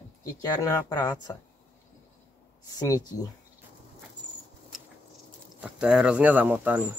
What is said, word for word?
Titěrná práce. Snětí. Tak to je hrozně zamotaný.